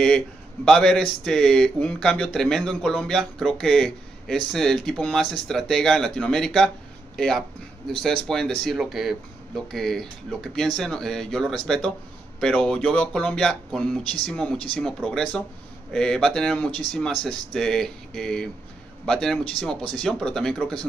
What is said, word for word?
Eh, va a haber este, un cambio tremendo en Colombia. Creo que es el tipo más estratega en Latinoamérica. Eh, a, ustedes pueden decir lo que, lo que, lo que piensen, eh, yo lo respeto, pero yo veo a Colombia con muchísimo, muchísimo progreso. Eh, va a tener muchísimas, este, eh, va a tener muchísima oposición, pero también creo que es un